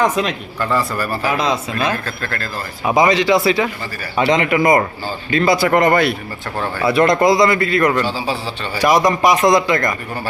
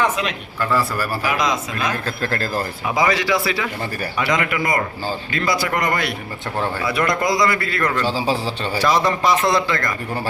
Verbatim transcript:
আছে নাকি কাটা আছে ভাই মাথা কাটা আছে না এর ক্ষেত্রে কাটিয়ে দেওয়া হয়েছে আর বামে যেটা আছে এটা মাদিরা আর ডানেরটা নর নর ডিম বাচ্চা করা ভাই ডিম বাচ্চা করা ভাই আর জোড়া কত দামে বিক্রি করবেন চাওয়া দাম পাঁচ হাজার টাকা চাওয়া দাম পাঁচ হাজার টাকা যদি কোনো